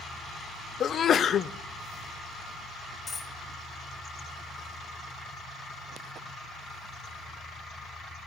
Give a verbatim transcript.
(no speech)